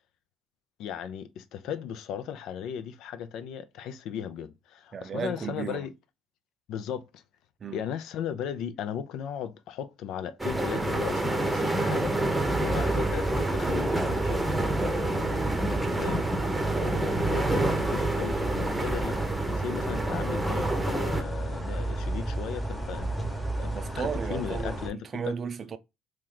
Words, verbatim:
يعني استفاد بالسعرات الحرارية دي في حاجة تانية تحس بيها بجد. أصل يعني مثلًا آكل السمنة بيهم. البلدي بالضبط. يعني إمم. أنا السمنة البلدي أنا ممكن أقعد أحط معلقتين تلاتة معلقتين تلاتة في اليوم عادي. say مثلًا أنت عندك يوم آآ شديد شوية، فأنت ده هتاكل فطار فيه من يعتبر، الأكل اللي أنت بتحط التُمن عليه. دول فطار.